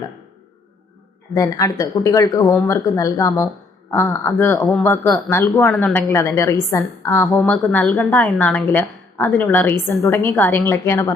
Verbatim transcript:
Then അടുത്ത് കുട്ടികൾക്ക് homework നൽകാമോ? അത് ഹോംവർക്ക് നൽകുകയാണെന്നുണ്ടെങ്കിൽ അതിൻ്റെ റീസൺ, ഹോംവർക്ക് നൽകണ്ട എന്നാണെങ്കിൽ അതിനുള്ള റീസൺ തുടങ്ങിയ കാര്യങ്ങളൊക്കെയാണ്